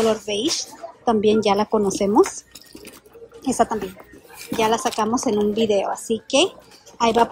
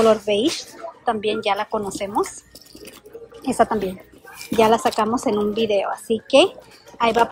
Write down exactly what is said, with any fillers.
color beige, también ya la conocemos. Esa también ya la sacamos en un video, así que ahí va